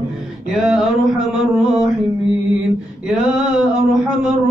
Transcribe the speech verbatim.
يا أرحم الراحمين يا أرحم الراحمين